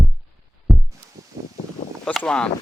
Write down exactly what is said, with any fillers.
First one.